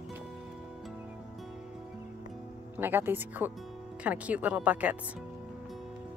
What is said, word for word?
And I got these kind of cute little buckets.